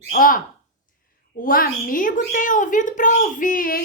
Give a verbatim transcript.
Ó, o amigo tem ouvido pra ouvir, hein?